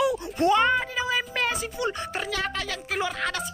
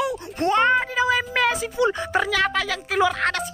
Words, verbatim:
Wadidaw, amazing full. Ternyata yang keluar ada si